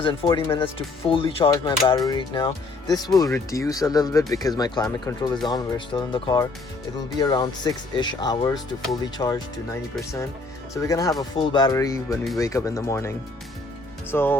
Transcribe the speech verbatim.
And forty minutes to fully charge my battery now. This will reduce a little bit because my climate control is on. We're still in the car. It will be around six-ish hours to fully charge to ninety percent. So we're gonna have a full battery when we wake up in the morning. So